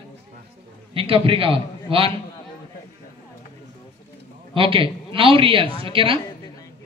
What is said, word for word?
ఇంకా ఫ్రీ కావాలి one okay now రియల్స్ ఓకేనా